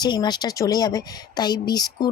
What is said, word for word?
এই মাসটা চলে যাবে, তাই বিস্কুট